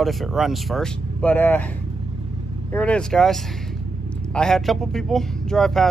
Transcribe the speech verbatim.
if it runs first. But uh, here it is, guys. I had a couple people drive past.